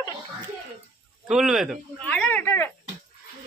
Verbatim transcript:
তুলবে তো